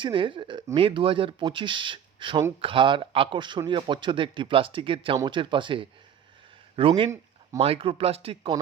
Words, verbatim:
ভ্যাকসিনের মে দু হাজার পঁচিশ সংখ্যার আকর্ষণীয় প্রচ্ছদে একটি প্লাস্টিকের চামচের পাশে রঙিন মাইক্রোপ্লাস্টিক কণা